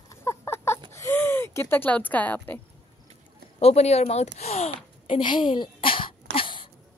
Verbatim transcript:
कितना क्लाउड्स खाया आपने? Open your mouth, inhale,